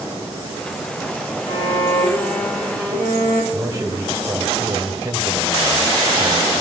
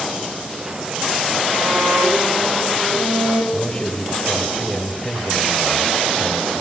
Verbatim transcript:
Eu achei os vídeos que ela criou no tempo da, da